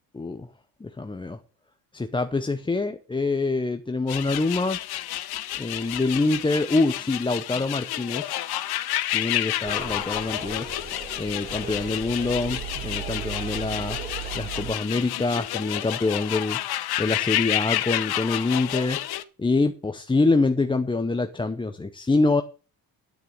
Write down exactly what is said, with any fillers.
Uh, déjame ver. Si está P S G, eh, tenemos Donnarumma. Eh, del Inter, uh, sí, Lautaro Martínez. Tiene que estar Lautaro Martínez. Eh, campeón del mundo, eh, campeón de la, las Copas Américas, también campeón del, de la Serie A con, con el Inter. Y posiblemente campeón de la Champions League. Si no,